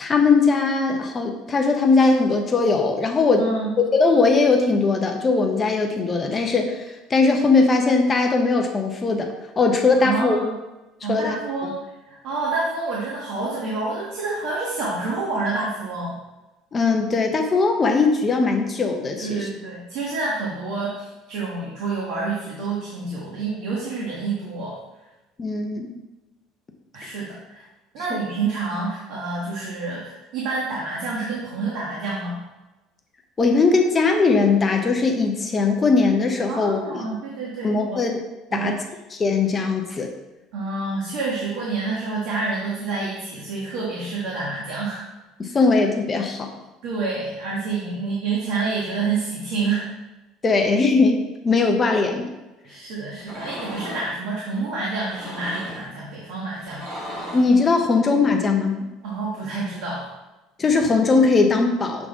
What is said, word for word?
他们家好他说他们家有很多桌游，然后我我嗯。觉得我也有挺多的，就我们家也有挺多的，但是但是后面发现大家都没有重复的，哦，除了大富翁啊，除了大富翁。哦，大富翁我真的好久没玩儿，我都记得好像是小时候玩儿的大富翁。嗯，对，大富翁玩一局要蛮久的，其实。对对对，其实现在很多这种桌游玩儿一局都挺久的，因尤其是人一多。嗯。是的，那你是。平常呃就是一般打麻将是跟朋友打麻将吗？我一般跟家里人打，就是以前过年的时候，我们哦，对对对，我们我会打几天这样子。嗯，确实过年的时候家人都聚在一起，所以特别适合打麻将。氛围也特别好。对，而且赢赢赢钱了也觉得很喜庆。对，没有挂脸。是的，是的，哎，你们是打什么成都麻将还是哪里的麻将？北方麻将？你知道红中麻将吗？哦，不太知道。就是红中可以当宝。